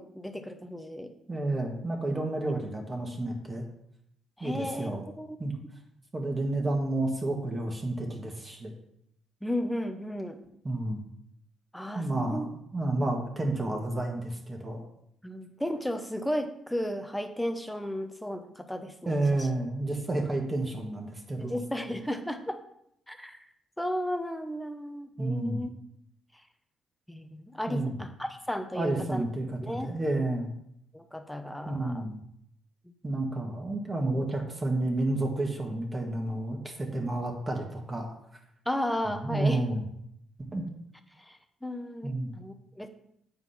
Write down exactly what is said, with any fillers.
出てくる感じ。ええ、なんかいろんな料理が楽しめてへいいですよ。うん、え。それで値段もすごく良心的ですし。うんうんうん。うん。ああ、そう。まあ、うんまあ、店長はうざいんですけど、うん店長すごくハイテンションそうな方ですえね。写真。え、実際ハイテンションなんですけど、実際そうなんだ。へうん。え。えー、アリ、あ、アリさんというアリさ方なんでんという方で、すね。ええ、この方うが。ん。なんか、あの、お客さんに民族衣装みたいなのを着せて回ったりとか、ああ、はい。ええ、うん、あうんの、べ、